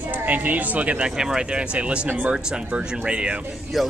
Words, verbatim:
And can you just look at that camera right there and say, listen to Mertz on Virgin Radio? Yo.